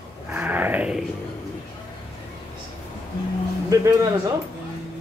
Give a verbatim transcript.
Ay. Bebe na so?